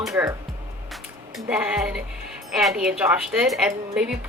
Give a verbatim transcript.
longer than Andy and Josh did, and maybe